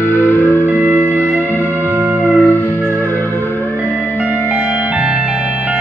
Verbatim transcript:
(no speech)